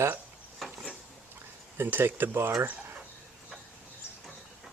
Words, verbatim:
that, and take the bar